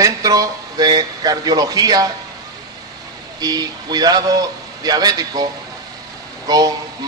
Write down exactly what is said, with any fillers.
Centro de Cardiología y Cuidado Diabético con